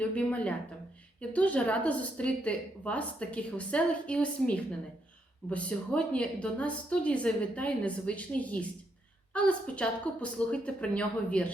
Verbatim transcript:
Любі малята, я дуже рада зустріти вас, таких веселих і усміхнених, бо сьогодні до нас в студії завітає незвичний гість. Але спочатку послухайте про нього вірш.